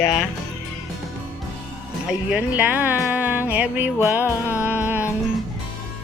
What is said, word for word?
Ayun lang, everyone.